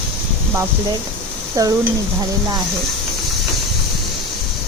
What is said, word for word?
पापलेट तळून निघालेला आहे.